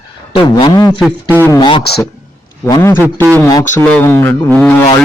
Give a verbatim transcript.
అంటే one fifty marks one fifty marks లో ఉన్న ఉన్న వాళ్ళు